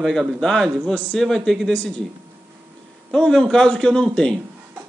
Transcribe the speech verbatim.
navegabilidade, você vai ter que decidir. Então vamos ver um caso que eu não tenho.